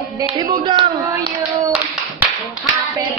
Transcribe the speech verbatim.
Sibuk dong. Happy